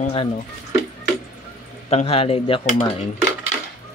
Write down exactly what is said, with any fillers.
ano, tanghali di ako kumain.